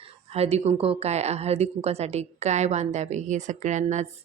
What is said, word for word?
हळदी कुंकू काय हळदी कुंकासाठी काय वाण द्यावे हे सगळ्यांनाच